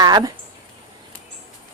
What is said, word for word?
subscribe.